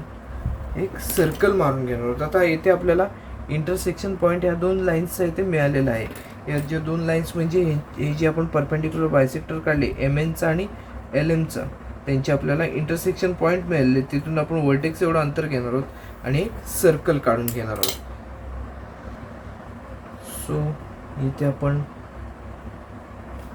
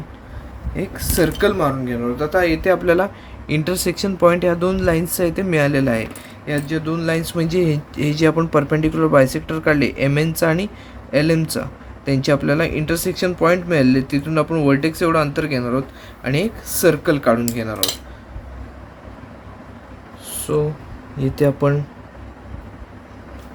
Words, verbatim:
एक सर्कल मारून घेणार आहोत. आता येथे आपल्याला इंटरसेक्शन पॉईंट या दोन लाईन्सचा इथे मिळालेला आहे. या जे दोन लाईन्स म्हणजे हे हे जे आपण परपेंडिक्युलर बायसेक्टर काढले एम एनचा आणि एल एमचा, त्यांचे आपल्याला इंटरसेक्शन पॉईंट मिळाले. तिथून आपण वर्टेक्स एवढं अंतर घेणार आहोत आणि एक सर्कल काढून घेणार आहोत. सो येथे आपण